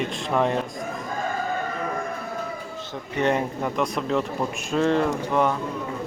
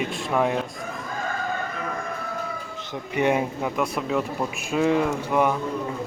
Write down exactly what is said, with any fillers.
Liczna jest. Przepiękne, to sobie odpoczywa.